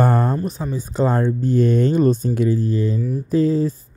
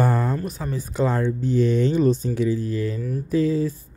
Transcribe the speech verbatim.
Vamos a mezclar bien los ingredientes.